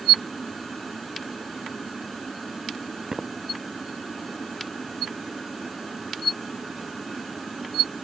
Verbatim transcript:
(no speech)